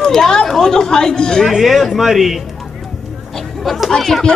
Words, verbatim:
Я буду ходить. Привет, Мари. А теперь